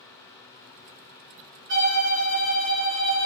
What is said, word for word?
(no speech)